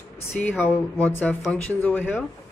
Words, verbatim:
see how WhatsApp functions over here.